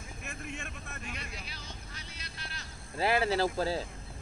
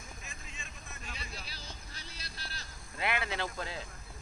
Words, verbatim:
ਰਹਿਣ ਦੇਣਾ ਉੱਪਰ